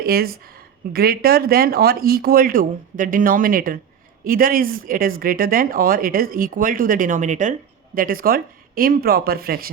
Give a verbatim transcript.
is greater than or equal to the denominator. Either is it is greater than or it is equal to the denominator. That is called improper fraction.